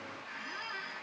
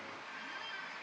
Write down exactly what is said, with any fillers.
(no speech)